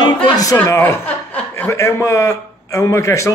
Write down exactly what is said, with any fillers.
Incondicional. É uma, é uma questão